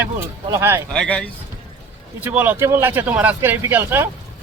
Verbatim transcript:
বলো high hi guys, কিছু বলো, কেমন লাগছে তোমার আজকের এই বিকালটা?